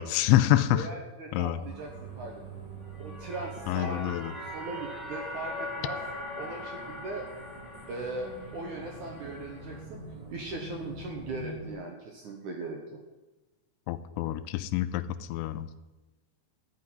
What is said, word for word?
Ve direkt Evet. atlayacaksın kaydı. O tren Aynen sağa öyle. gitti, sola gitti fark etmez. Ona bir şekilde eee, o yöne sen de yöneleceksin. İş yaşamın için gerekli yani. Kesinlikle gerekli. Çok doğru. Kesinlikle katılıyorum.